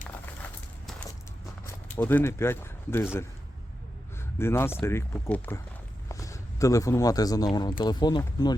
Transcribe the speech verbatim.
один і п'ять дизель. дванадцятий рік покупка. Телефонувати за номером телефону нуль